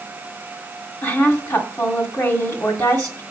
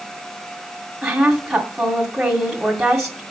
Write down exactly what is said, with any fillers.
A half cupful of grated or diced